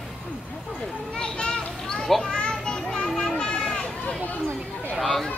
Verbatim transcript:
뭐? 랑